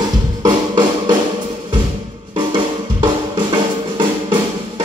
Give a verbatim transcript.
(no speech)